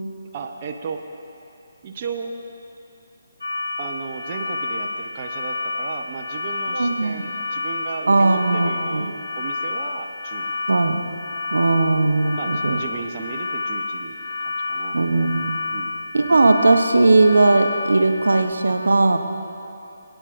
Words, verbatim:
あ、えっと、一応、あの、全国でやってる会社だったから、まあ自分の支店、自分が受け持ってるお店はじゅうにん。はい。あまあ、じあ、そう。事務員さんも入れてじゅういちにんって感じかな。うん。今私がいる会社が